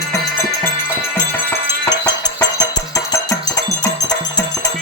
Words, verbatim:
(no speech)